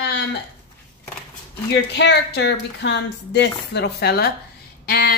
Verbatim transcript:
um, your character becomes this little fella, and